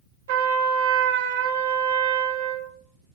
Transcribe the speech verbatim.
(no speech)